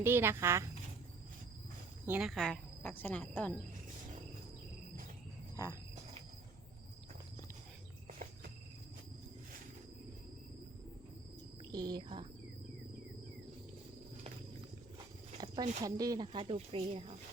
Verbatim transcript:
ดีนะคะนี่นะคะลักษณะต้นค่ะปีค่ะแอปเปิลแคนดี้นะคะดูปรีนะคะ